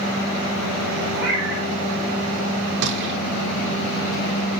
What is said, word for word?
(no speech)